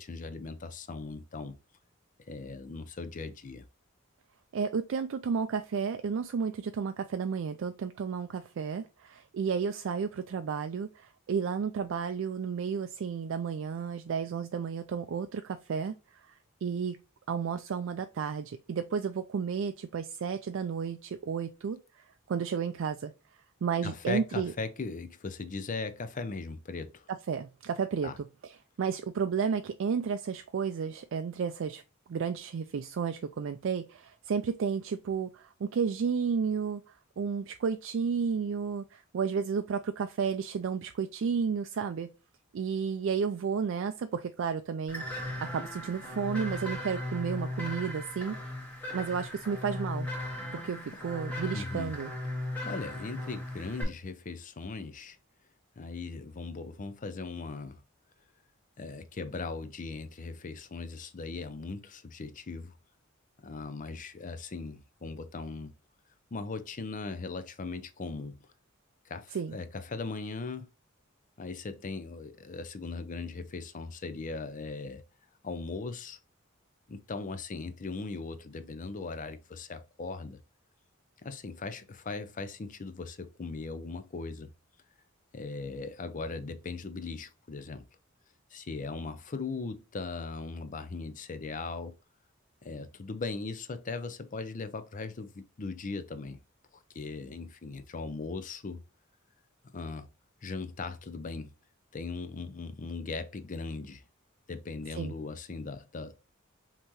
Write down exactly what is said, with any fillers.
hábitos de alimentação, então, eh, no seu dia a dia? É, eu tento tomar um café, eu não sou muito de tomar café da manhã, então eu tento tomar um café, e aí eu saio para o trabalho, e lá no trabalho, no meio, assim, da manhã, às dez, onze da manhã, eu tomo outro café e almoço à uma da tarde. E depois eu vou comer, tipo, às sete da noite, oito, quando eu chego em casa. Mas Café entre café que que você diz é café mesmo, preto? Café, café Tá. preto. Mas o problema é que entre essas coisas, entre essas grandes refeições que eu comentei, sempre tem tipo um queijinho, um biscoitinho, ou às vezes o próprio café eles te dão um biscoitinho, sabe? E, e aí eu vou nessa, porque claro, eu também acabo sentindo fome, mas eu não quero comer uma comida assim, mas eu acho que isso me faz mal, porque eu fico Uhum. beliscando. Olha, entre grandes refeições, aí vamos bo vamos fazer uma eh, quebrar o dia entre refeições, isso daí é muito subjetivo, ah, mas, assim, vamos botar um uma rotina relativamente comum. Caf Sim. eh, café da manhã, aí você tem o a segunda grande refeição seria, eh, almoço, então, assim, entre um e outro, dependendo do horário que você acorda, assim, faz fa faz sentido você comer alguma coisa. Eh, agora depende do belisco, por exemplo. Se é uma fruta, uma barrinha de cereal, eh, tudo bem, isso até você pode levar para o resto do vi do dia também, porque, enfim, entre o almoço, hã, jantar, tudo bem, tem um um um um gap grande, Sim. dependendo, assim, da da